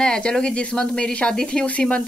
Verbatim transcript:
चलो कि जिस मंथ मेरी शादी थी उसी मंथ